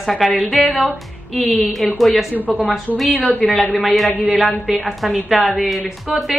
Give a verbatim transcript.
sacar el dedo, y el cuello así un poco más subido, tiene la cremallera aquí delante hasta mitad del escote,